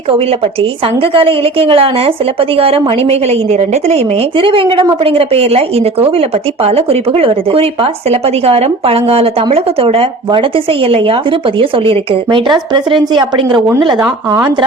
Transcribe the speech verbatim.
கோவில பற்றி சங்ககால இலக்கியங்களான சிலப்பதிகாரம், மணிமேகலை இந்த இரண்டுலயுமே திருவேங்கடம் அப்படிங்கிற பெயர்ல இந்த கோவில பத்தி பல குறிப்புகள் வருது. குறிப்பா சிலப்பதிகாரம் பழங்கால தமிழகத்தோட வடதிசை எல்லையா திருப்பதிய சொல்லியிருக்கு. மெட்ராஸ் பிரசிடென்சி அப்படிங்கிற ஒண்ணுலதான் ஆந்திரா